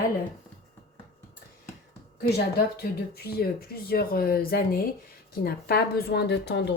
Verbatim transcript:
que j'adopte depuis plusieurs années, qui n'a pas besoin de tendre